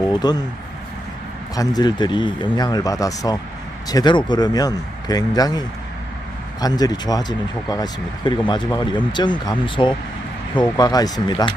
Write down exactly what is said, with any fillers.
모든 관절들이 영향을 받아서 제대로 걸으면 굉장히 관절이 좋아지는 효과가 있습니다. 그리고 마지막으로 염증 감소 효과가 있습니다.